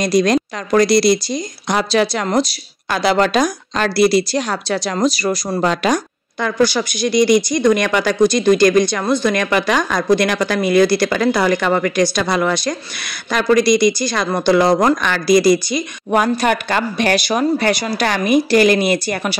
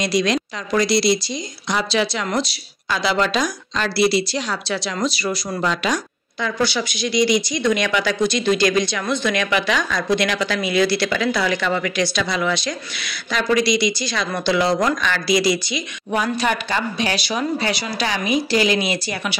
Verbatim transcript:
দিবেন। তারপরে দিয়ে দিচ্ছি হাফ চা চামচ আদা বাটা আর দিয়ে দিচ্ছি হাফ চা চামচ রসুন বাটা। তারপর সবশেষে দিয়ে দিচ্ছি ধনিয়া পাতা কুচি দুই টেবিল চামচ। ধনিয়া পাতা আর পুদিনা পাতা মিলিয়েও দিতে পারেন, তাহলে কাবাবের টেস্টটা ভালো আসে। তারপরে দিয়ে দিচ্ছি স্বাদ মতো লবণ আর দিয়ে দিচ্ছি ওয়ান থার্ড কাপ ভেষন। ভেষনটা আমি তেলে নিয়েছি। এখন